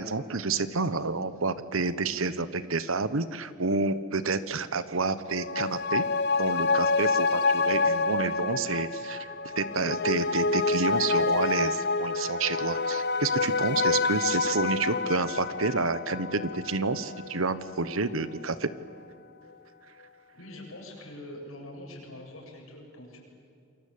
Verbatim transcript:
exemple, je sais pas, avoir des, des chaises avec des tables ou peut-être avoir des canapés dans le café pour assurer une bonne aisance et tes, tes, tes, tes clients seront à l'aise quand ils sont chez toi. Qu'est-ce que tu penses? Est-ce que cette fourniture peut impacter la qualité de tes finances si tu as un projet de, de café? Oui, je pense que normalement, tu dois avoir les deux. Donc,